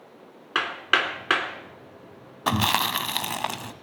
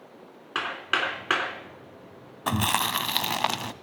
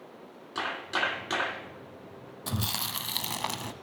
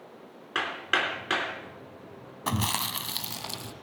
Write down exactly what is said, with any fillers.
(no speech)